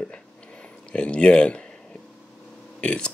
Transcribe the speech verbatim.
And yet, it's